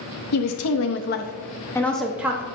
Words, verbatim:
He was tingling with life, and also talking.